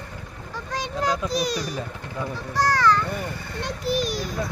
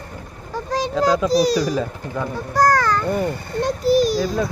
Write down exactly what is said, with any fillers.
এটা তো পড়তে বিলা